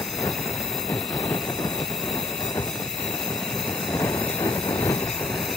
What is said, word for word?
(no speech)